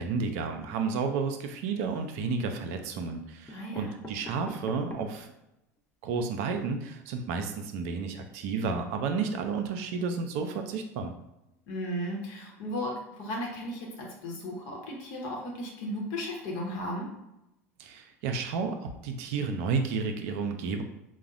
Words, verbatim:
Bändiger, haben sauberes Gefieder und weniger Verletzungen. Ah Und ja, die Schafe auf großen Weiden sind meistens ein wenig aktiver, aber nicht alle Unterschiede sind sofort sichtbar. mhm. Und wo, woran erkenne ich jetzt als Besucher, ob die Tiere auch wirklich genug Beschäftigung haben? Ja, schau, ob die Tiere neugierig ihre Umgebung